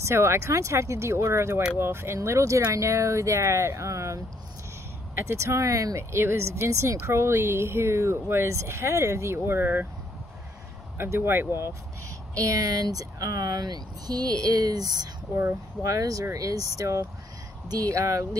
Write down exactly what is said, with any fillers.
So I contacted the Order of the White Wolf, and little did I know that um, at the time it was Vincent Crowley who was head of the Order of the White Wolf. And um, he is, or was, or is still the uh,